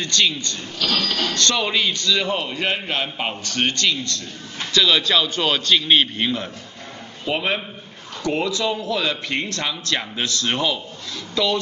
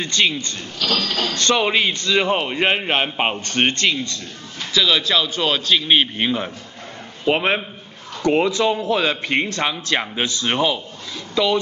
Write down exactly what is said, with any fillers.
静止，受力之后仍然保持静止，这个叫做静力平衡。我们国中或者平常讲的时候都